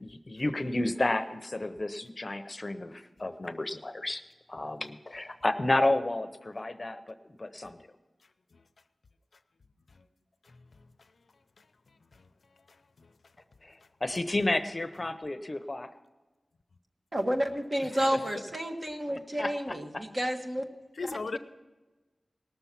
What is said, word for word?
you can use that instead of this giant string of, of numbers and letters. Um, uh, not all wallets provide that, but, but some do. I see T-Max here promptly at two o'clock. When everything's over, same thing with Jamie. You guys move.